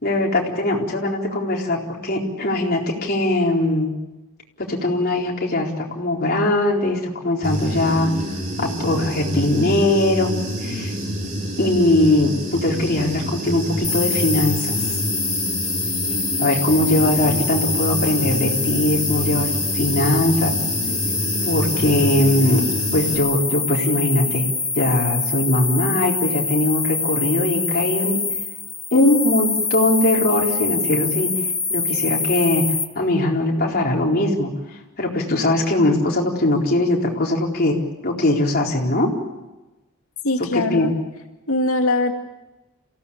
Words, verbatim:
De verdad que tenía muchas ganas de conversar porque imagínate que mm, pues yo tengo una hija que ya está como grande y está comenzando ya a coger dinero y entonces quería hablar contigo un poquito de finanzas, a ver cómo llevas, a ver qué tanto puedo aprender de ti, de cómo llevas tus finanzas, porque mm, pues yo, yo pues imagínate, ya soy mamá y pues ya he tenido un recorrido y he caído en un montón de errores financieros y yo quisiera que a mi hija no le pasara lo mismo. Pero pues tú sabes que una cosa es lo que uno quiere y otra cosa es lo que, lo que ellos hacen, ¿no? Sí, ¿Tú qué claro. piensas? No, la verdad.